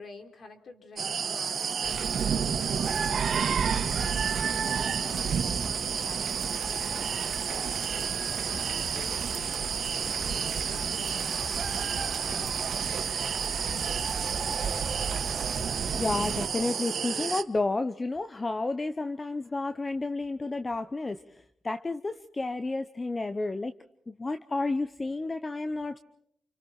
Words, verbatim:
Train connected train. Yeah, definitely. Speaking of dogs, you know how they sometimes bark randomly into the darkness? That is the scariest thing ever. Like, what are you seeing that I am not?